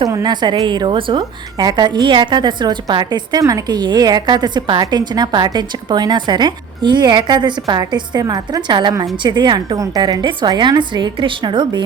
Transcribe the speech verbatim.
ఉన్నా సరే ఈరోజు ఏకా ఈ ఏకాదశి రోజు పాటిస్తే మనకి ఏ ఏకాదశి పాటించినా పాటించకపోయినా సరే ఈ ఏకాదశి పాటిస్తే మాత్రం చాలా మంచిది అంటూ ఉంటారండి. స్వయాన శ్రీకృష్ణుడు